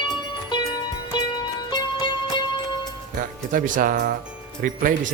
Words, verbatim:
Ya, kita bisa replay di sini.